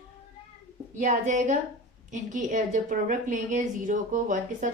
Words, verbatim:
ये आ जाएगा इनकी जब प्रोडक्ट लेंगे जीरो को वन के साथ